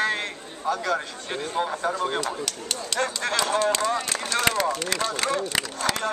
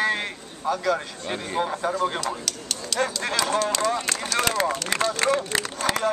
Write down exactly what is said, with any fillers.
ანგარიში, შედის მოვით არ მოგებული. ეს დიდი სხვაობა იძლევა იმას, რომ